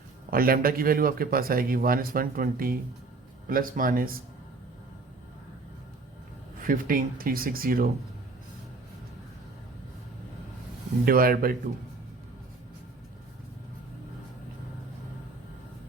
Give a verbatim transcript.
और लैम्डा की वैल्यू आपके पास आएगी वन इस one twenty plus minus fifteen three six zero divide by two.